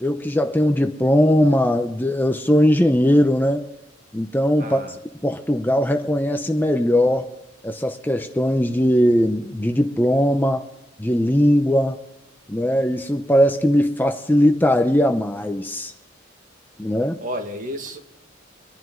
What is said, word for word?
Eu que já tenho um diploma, de- eu sou engenheiro, né? Então, parece Ah, que Portugal reconhece melhor essas questões de, de diploma, de língua, né? Isso parece que me facilitaria mais, né? olha, isso.